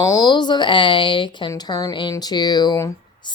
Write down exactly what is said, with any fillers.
moles of A can turn into